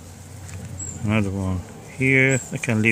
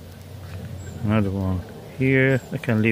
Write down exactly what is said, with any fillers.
Another one here. I can leave